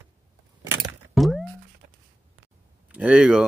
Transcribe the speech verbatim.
There you go.